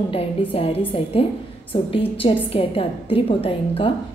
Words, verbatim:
ఉంటాయండి శారీస్ అయితే. సో టీచర్స్కి అయితే అద్దరిపోతాయి. ఇంకా